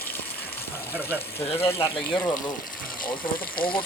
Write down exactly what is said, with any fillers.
అట్లా ఇయ్యరు వాళ్ళు అవసరమైతే పోగొట్టు